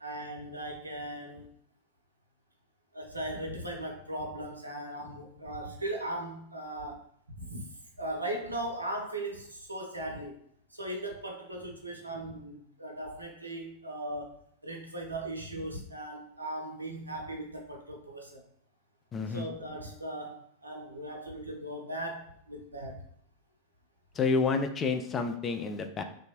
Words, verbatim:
and I can uh, so I rectify my problems, and I'm uh, still I'm uh, uh, right now I'm feeling so sadly. So in that particular situation, I'm uh, definitely uh, rectify the issues, and I'm being happy with that particular person. So Mm-hmm. that's the and we absolutely go back with that. So you want to change something in the past.